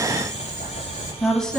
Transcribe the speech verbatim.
Ja, das